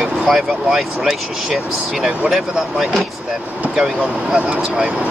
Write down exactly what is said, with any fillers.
private life, relationships, you know, whatever that might be for them going on at that time.